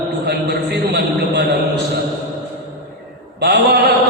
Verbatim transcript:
Tuhan berfirman kepada Musa, bawalah